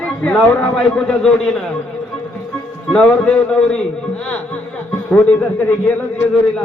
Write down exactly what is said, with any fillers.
नवरा बायकोच्या जोडीनं नवरदेव नवरी कोणी जर कधी गेलं जेजुरीला